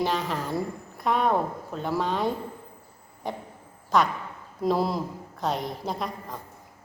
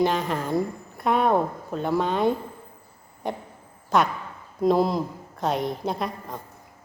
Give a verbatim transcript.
อาหารข้าวผลไม้และผักนมไข่นะคะ